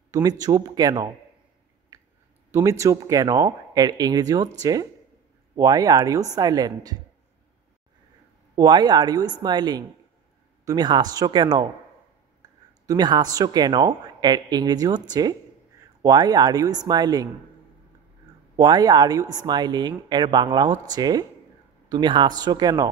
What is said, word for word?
তুমি চুপ কেন তুমি চুপ কেন এর ইংরেজি হচ্ছে why are you silent why are you smiling তুমি হাসছো কেন তুমি হাসছো কেন এর ইংরেজি হচ্ছে why are you smiling why are you smiling এর বাংলা হচ্ছে তুমি হাসছো কেন